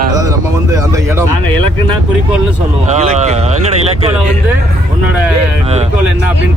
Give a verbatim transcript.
அதாவது நம்ம வந்து அந்த இடம் நாங்க இலக்குன்னா குறிக்கோள்னு சொல்லுவோம். இலக்கு எங்கட இலக்கு வந்து உன்னோட குறிக்கோள் என்ன அப்படின்னு